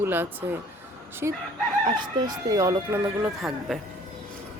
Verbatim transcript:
ফুল আছে, শীত আস্তে আস্তে এই অলকনন্দাগুলো থাকবে।